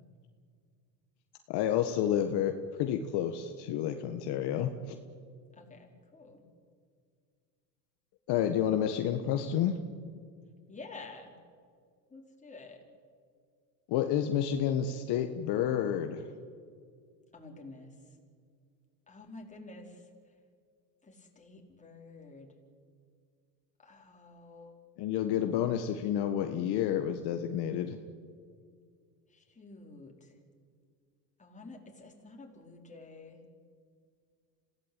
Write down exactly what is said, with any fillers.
I also live very pretty close to Lake Ontario. Okay, cool. All right, do you want a Michigan question? Yeah, let's do it. What is Michigan's state bird? Oh my goodness. Oh my goodness. The state bird. Oh, And you'll get a bonus if you know what year it was designated. shoot. I want to, it's it's not a blue jay.